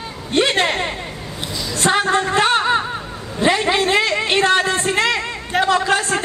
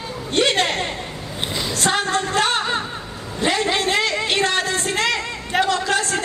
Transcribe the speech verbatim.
Yine sandıkta rengini, iradesini demokrasi